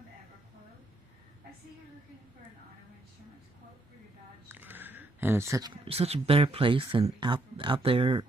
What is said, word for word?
And it's such such a better place than out out there